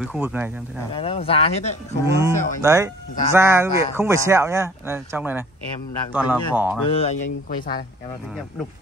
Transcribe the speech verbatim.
Cái khu vực này xem thế nào. Đấy, nó già hết đấy, không ừ, có sẹo anh. Đấy, da cái việc không phải sẹo nhá. Đây, trong này này. Em đang toàn là vỏ này. Ừ, anh anh quay xa đây. Em đang tính em đục